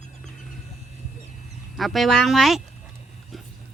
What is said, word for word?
เอาไปวางไว้